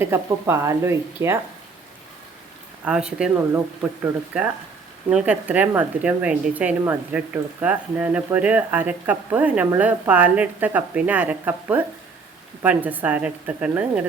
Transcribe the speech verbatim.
ഒരു കപ്പ് പാലൊഴിക്കുക, ആവശ്യത്തിനുള്ള ഉപ്പിട്ട് കൊടുക്കുക. നിങ്ങൾക്ക് എത്രയും മധുരം വേണ്ടിച്ചാൽ അതിന് മധുരം ഇട്ട് കൊടുക്കുക. ഞാനിപ്പോൾ ഒരു അരക്കപ്പ്, നമ്മൾ പാലെടുത്ത കപ്പിന് അരക്കപ്പ് പഞ്ചസാര എടുത്തേക്കാണ്. ഇങ്ങോട്ട്